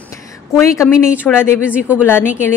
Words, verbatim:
कोई कमी नहीं छोड़ा देवी जी को बुलाने के लिए।